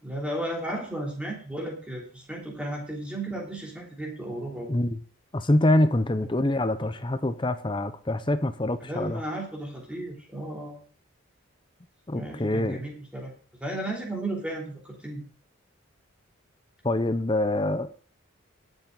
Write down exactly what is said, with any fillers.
لا لا، وانا عارف، وانا سمعت بقول لك سمعته كان على التلفزيون كده على الدش، سمعت تلته او ربعه. مم. اصل انت يعني كنت بتقول لي على ترشيحات وبتاع، فكنت حاسسك ما اتفرجتش لا لا، على ما ده. انا عارفه ده خطير، اه اه. سمعته كان اوكي. جميل بصراحه، بس انا عايز اكمله فعلا، انت فكرتني. طيب،